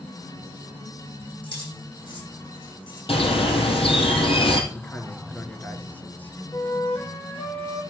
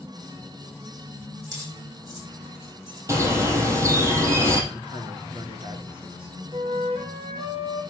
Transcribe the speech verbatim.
Hello, sorry guys.